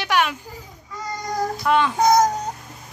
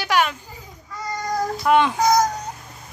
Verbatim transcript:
吧。好。